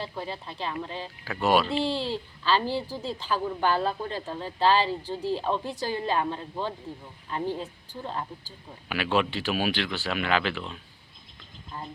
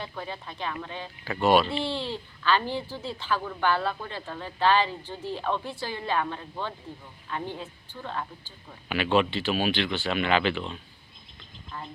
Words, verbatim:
করে থাকে আমরা যদি আমি যদি ঠাকুর বালা করে তাহলে তার যদি অভিযোগ হলে আমার গড় দিব আমি একটু আবেদন করি মানে গড় দিতে মন্ত্রীর কাছে আপনার আবেদন